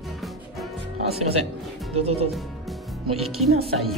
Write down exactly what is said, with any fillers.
あ、すいません、どうぞどうぞ。もう行きなさいよ。